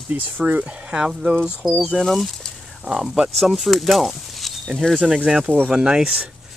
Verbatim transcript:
these fruit have those holes in them, um, but some fruit don't. And here's an example of a nice